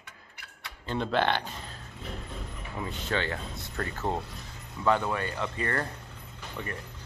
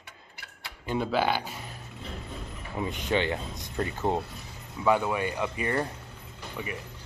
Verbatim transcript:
in the back. Let me show you. It's pretty cool. And by the way, up here, look at